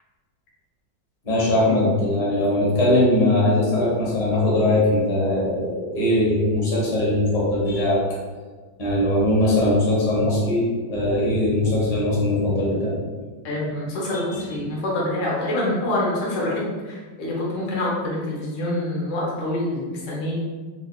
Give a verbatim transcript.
ماشي يا أحمد، يعني لو هنتكلم عايز أسألك مثلا، أخد رأيك أنت، إيه المسلسل المفضل بتاعك؟ يعني لو هنقول مثلا مسلسل مصري، آه، إيه المسلسل المصري المفضل بتاعك؟ المسلسل المصري المفضل بتاعي او تقريبا هو المسلسل الوحيد اللي كنت ممكن اقعد قدام التلفزيون وقت طويل مستنيه.